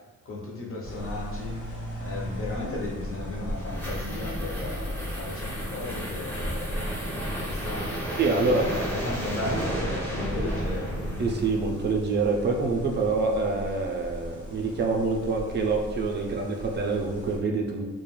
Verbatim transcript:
con tutti i personaggi, eh, veramente devi bisogna avere una fantasia per fare certe cose. Sì, allora sì, sì, molto leggero, e poi comunque però eh, mi richiama molto anche l'occhio del Grande Fratello, che comunque vede tutto.